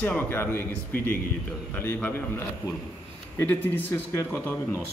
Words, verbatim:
আমাকে আরও স্পিডে এগিয়ে যেতে হবে, তাহলে এইভাবে আমরা করবো। এটা তিরিশ স্কোয়ার কত হবে? নশো।